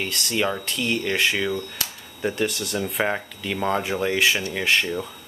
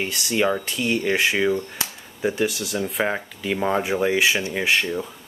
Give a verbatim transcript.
a C R T issue, that this is in fact a demodulation issue.